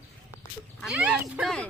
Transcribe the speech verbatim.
আপনি আসবেন?